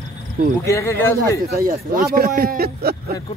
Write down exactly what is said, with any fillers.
ওকে একা গাছ আছে তাই আছে না বাবা